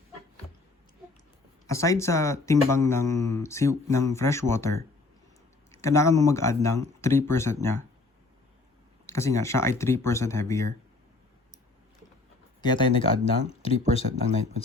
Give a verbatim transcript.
Aside sa timbang ng, ng fresh water, kailangan mo mag-add ng three percent niya. Kasi nga, siya ay three percent heavier. Kaya tayo nag-add ng three percent ng nine point